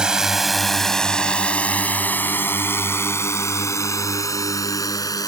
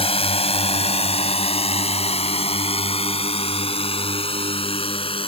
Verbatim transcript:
(no speech)